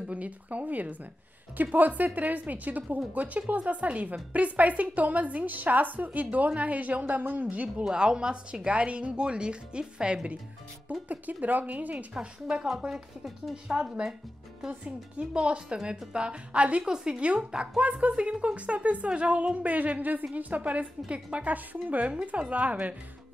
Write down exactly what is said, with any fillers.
bonito porque é um vírus, né? Que pode ser transmitido por gotículas da saliva. Principais sintomas: inchaço e dor na região da mandíbula ao mastigar e engolir, e febre. Puta, que droga, hein, gente? Cachumba é aquela coisa que fica aqui inchado, né? Então, assim, que bosta, né? Tu tá ali, conseguiu, tá quase conseguindo conquistar a pessoa. Já rolou um beijo, aí no dia seguinte tu aparece com o quê? Com uma cachumba. É muito azar, velho.